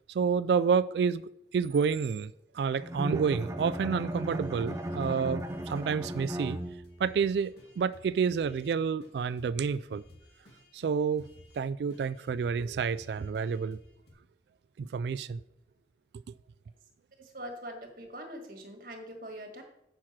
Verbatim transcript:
So the work is is going uh, like ongoing, often uncomfortable, uh, sometimes messy, but is but it is a real and meaningful. So thank you thank you for your insights and valuable information. This was wonderful conversation. Thank you for your time.